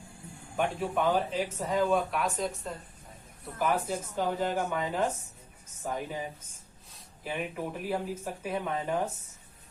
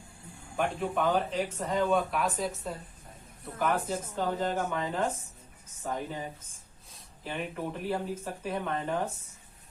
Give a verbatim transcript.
but जो power x है वह cos x है, तो cos x का हो जाएगा माइनस साइन एक्स, यानी टोटली हम लिख सकते हैं माइनस